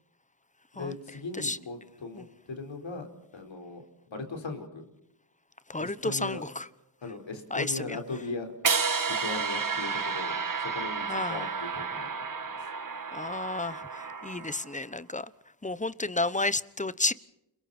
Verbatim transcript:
あ、で、次に行私、こうと思ってるのが、あの、バルト三国。バルトエストニア、三国。あの、エスあ、トニア、エストニア。ラトビア、リトアニアっていうところ、そこのみっつかっていうところになってます。ああ、いいですね。なんか、もう本当に名前と地